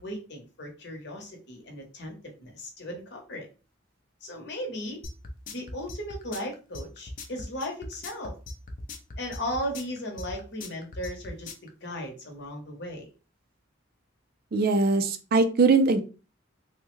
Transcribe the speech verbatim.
waiting for curiosity and attentiveness to uncover it. So maybe the ultimate life coach is life itself, and all these unlikely mentors are just the guides along the way. Yes, I couldn't